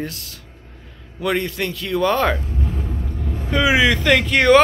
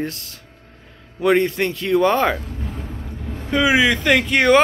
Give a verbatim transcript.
What do you think you are? Who do you think you are?